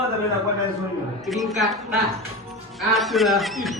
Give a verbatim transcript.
Tingkat dah. Ah tu lah.